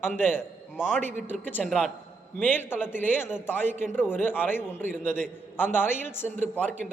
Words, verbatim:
அந்த மாடி வீட்டிற்கு சென்றான். மேல் தளத்திலே அந்த தாய்க்கென்று ஒரு அறை ஒன்று இருந்தது. அந்த அறையில் சென்று பார்க்கின்ற